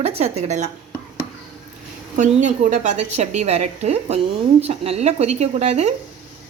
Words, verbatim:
கூட சேர்த்துக்கிடலாம். கொஞ்சம் கூட பதச்சி அப்படி வரட்டு, கொஞ்சம் நல்லா கொதிக்கக்கூடாது,